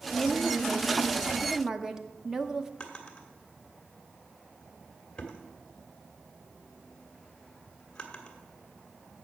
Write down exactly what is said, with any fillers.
And in this place, I've given Margaret no little...